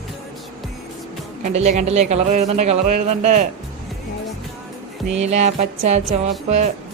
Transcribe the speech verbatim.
കണ്ടില്ലേ കണ്ടില്ലേ കളർ വരുന്നുണ്ട് കളർ വരുന്നുണ്ട് നീല പച്ച ചുവപ്പ്